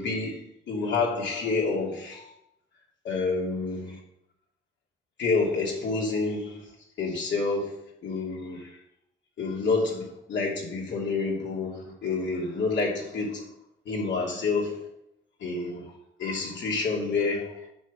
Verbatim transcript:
Maybe they will have the fear of um fear of exposing himself. He will he will not like to be vulnerable. He will not like to put him or herself in a situation where